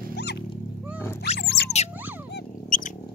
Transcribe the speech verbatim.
(no speech)